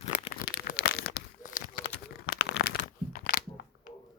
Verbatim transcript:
(no speech)